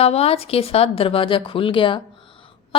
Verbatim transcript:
आवाज के साथ दरवाजा खुल गया